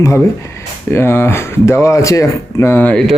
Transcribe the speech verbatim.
ভাবে দেওয়া আছে। এটা